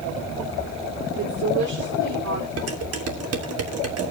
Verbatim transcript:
It's deliciously hot.